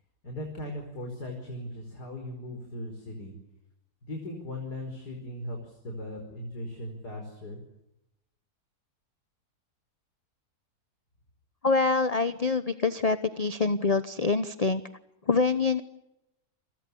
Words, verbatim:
And that kind of foresight changes how you move through the city. Do you think one lens shooting helps develop intuition faster? Well, I do because repetition builds instinct. When you